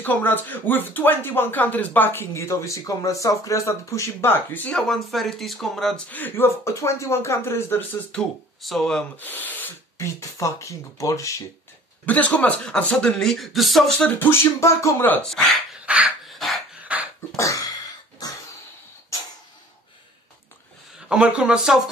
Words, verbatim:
comrades, with twenty-one countries backing it, obviously, comrades, South Korea started pushing back. You see how unfair it is, comrades? You have twenty-one countries versus two. So, um, beat fucking bullshit. But yes, comrades, and suddenly, the South started pushing back, comrades. And my comrades, South